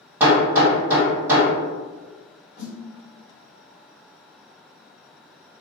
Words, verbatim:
(no speech)